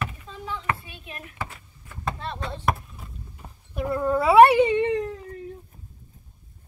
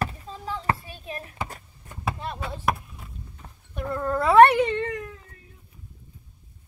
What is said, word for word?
If I'm not mistaken, that was three.